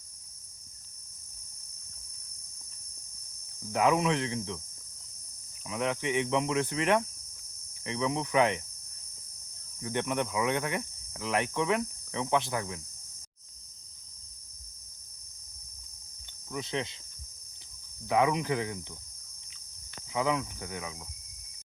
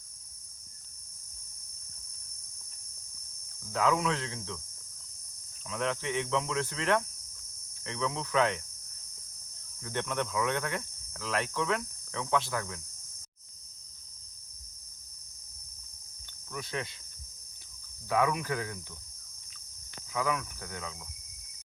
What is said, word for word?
দারুণ হয়েছে কিন্তু আমাদের আজকে এগ বাম্বু রেসিপিটা, এগ বাম্বু ফ্রাই। যদি আপনাদের ভালো লেগে থাকে একটা লাইক করবেন এবং পাশে থাকবেন। পুরো শেষ, দারুণ খেতে, কিন্তু সাধারণ খেতে লাগলো।